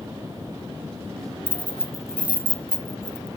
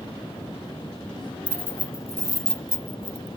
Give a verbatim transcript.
(no speech)